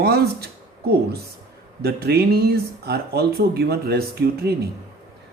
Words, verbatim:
advanced course, the trainees are also given rescue training.